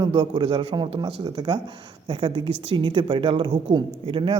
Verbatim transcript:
দোয়া করে যারা সমর্থন আছে যাতে একাধিক স্ত্রী নিতে পারে, এটা আল্লাহর হুকুম, এটা নিয়ে